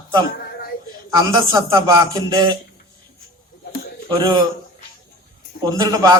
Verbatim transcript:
അർത്ഥം അന്തസത്ത വാക്കിന്റെ ഒരു ഒന്നിരുടെ ഭാഗം